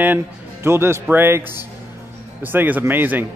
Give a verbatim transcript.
Dual disc brakes. This thing is amazing.